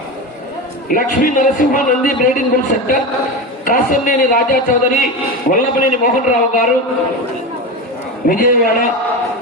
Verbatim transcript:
Lakshmi Narasimha Nandi breeding bull centre, Kasanneni రాజా చౌదరి, వల్లభనేని మోహన్ రావు గారు, విజయవాడ.